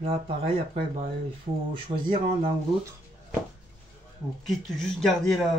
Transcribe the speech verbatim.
Là, pareil, après, bah, il faut choisir hein, l'un ou l'autre. Ou quitte juste garder la,